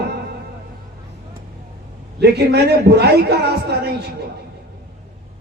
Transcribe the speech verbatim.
लेकिन मैंने बुराई का रास्ता नहीं छोड़ा।